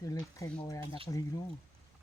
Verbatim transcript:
Tulog kay mo wala na ko higro.